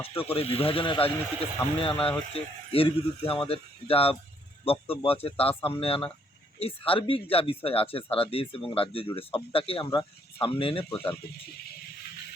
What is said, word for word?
নষ্ট করে বিভাজনের রাজনীতিকে সামনে আনা হচ্ছে, এর বিরুদ্ধে আমাদের যা বক্তব্য আছে তা সামনে আনা, এই সার্বিক যা বিষয় আছে সারা দেশ এবং রাজ্য জুড়ে সবটাকে আমরা সামনে এনে প্রচার করছি।